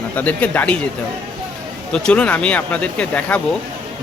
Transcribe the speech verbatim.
না, তাদেরকে দাঁড়িয়ে যেতে হবে। তো চলুন আমি আপনাদেরকে দেখাবো